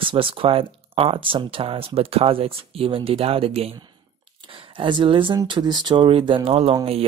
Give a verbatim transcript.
This was quite odd sometimes, but Cossacks even did out again. As you listen to this story, they're no longer young.